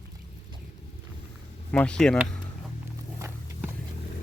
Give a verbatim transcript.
Махина.